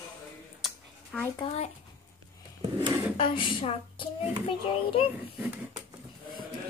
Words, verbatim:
I got a Shopkin refrigerator.